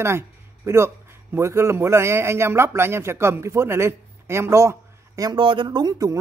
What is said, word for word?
thế này mới được. Mỗi mỗi lần anh, anh em lắp là anh em sẽ cầm cái phớt này lên, anh em đo, anh em đo cho nó đúng chủng